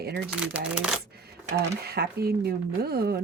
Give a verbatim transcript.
energy, you guys. Um, happy new moon.